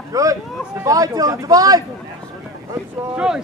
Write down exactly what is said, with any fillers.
Good. Divide, Dylan. Divide.